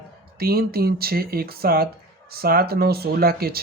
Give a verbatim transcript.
तीन तीन छः एक सात, सात नौ सोलह के